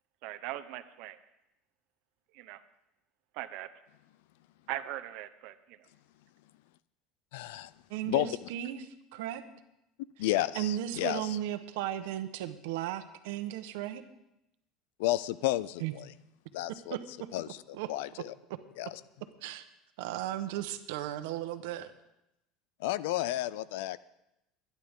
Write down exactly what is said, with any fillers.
Sorry, that was my swing. You know, my bad. I've heard of it, but, you know. Angus Both. beef, correct? Yes. And this yes. would only apply then to black Angus, right? Well, supposedly. That's what it's supposed to apply to. Yes. I'm just stirring a little bit. Oh, go ahead. What the heck?